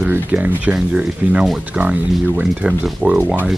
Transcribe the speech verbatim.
Game changer if you know what's going in you in terms of oil wise.